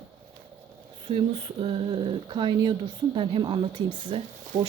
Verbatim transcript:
Suyumuz e, kaynıyor dursun. Ben hem anlatayım size. Boş